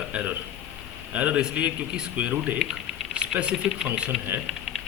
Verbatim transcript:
error error इसलिए क्योंकि square root एक स्पेसिफिक फंक्शन है